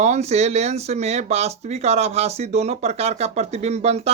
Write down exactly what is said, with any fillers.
कौन से लेंस में वास्तविक और आभासी दोनों प्रकार का प्रतिबिंब बनता